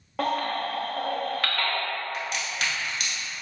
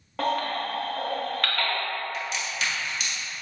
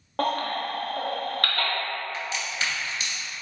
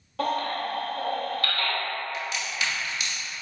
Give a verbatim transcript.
(no speech)